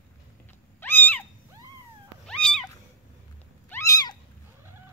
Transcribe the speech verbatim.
(no speech)